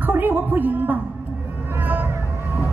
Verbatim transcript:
เขาเรียกว่าผู้หญิงบาป